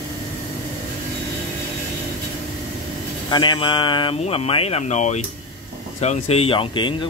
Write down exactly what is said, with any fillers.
Anh em muốn làm máy làm nồi sơn si dọn kiển